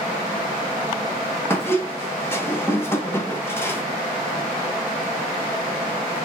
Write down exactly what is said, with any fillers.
(no speech)